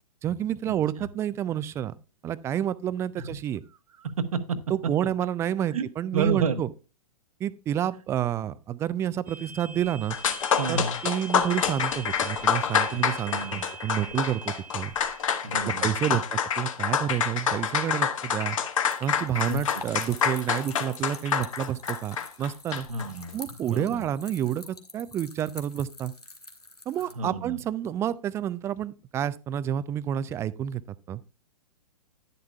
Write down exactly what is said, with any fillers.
जेव्हा की मी त्याला अच्छा. ओळखत नाही त्या मनुष्याला. मला काही मतलब नाही त्याच्याशी. तो कोण आहे मला नाही माहिती. पण मी बरोबर. म्हणतो, की तिला अ, अगर मी असा प्रतिसाद दिला ना, तर हं. ती मग थोडी शांत होते. मग तिला शांततेमध्ये सांगतो, "आपण नोकरी करतोय तिथे. आपल्याला पैसे बरोबर. भेटतात. आपल्याला काय करायचं आहे? पैशाकडे लक्ष द्या. कोणाची भावना अ, दुखेल, नाही दुखेल आपल्याला काही मतलब असतो का? नसतं ना. हां. मग पुढे बरोबर. वाढा ना. एवढं कसं काय विचार करत बसता?" तर मग हो आपण ना. समजा मग त्याच्यानंतर आपण काय असतं ना, जेव्हा तुम्ही कोणाची ऐकून घेतात ना